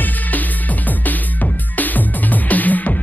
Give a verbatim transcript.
(no speech)